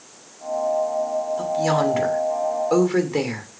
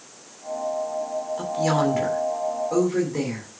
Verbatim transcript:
Up yonder, over there,